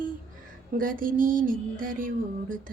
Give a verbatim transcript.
ಗತಿ ನೀನೆಂದರೆ ಓಡುತ್ತ